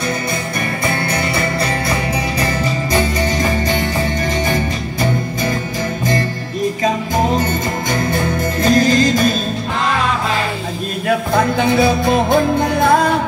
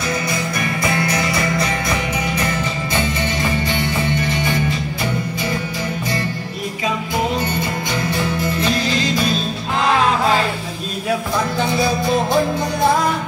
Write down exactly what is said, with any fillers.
Kampung ini di depan tangga pohon melah.